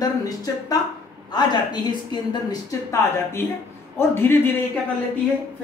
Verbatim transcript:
अंदर निश्चितता आ जाती है, इसके अंदर निश्चितता आ जाती है और धीरे धीरे क्या कर लेती है,